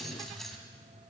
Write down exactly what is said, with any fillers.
(no speech)